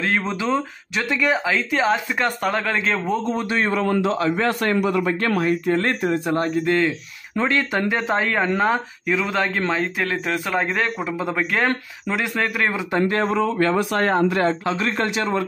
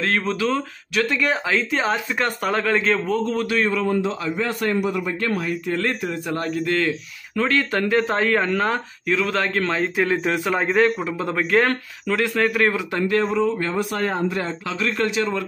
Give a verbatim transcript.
ಅರಿಯುವುದು, ಜೊತೆಗೆ ಐತಿಹಾಸಿಕ ಸ್ಥಳಗಳಿಗೆ ಹೋಗುವುದು ಇವರ ಒಂದು ಹವ್ಯಾಸ ಎಂಬುದರ ಬಗ್ಗೆ ಮಾಹಿತಿಯಲ್ಲಿ ತಿಳಿಸಲಾಗಿದೆ. ನೋಡಿ, ತಂದೆ ತಾಯಿ ಅಣ್ಣ ಇರುವುದಾಗಿ ಮಾಹಿತಿಯಲ್ಲಿ ತಿಳಿಸಲಾಗಿದೆ. ಕುಟುಂಬದ ಬಗ್ಗೆ ನೋಡಿ ಸ್ನೇಹಿತರೆ, ಇವರು ತಂದೆಯವರು ವ್ಯವಸಾಯ ಅಂದ್ರೆ ಅಗ್ರಿಕಲ್ಚರ್ ವರ್ಕ್